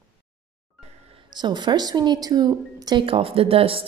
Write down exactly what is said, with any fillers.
So first we need to take off the dust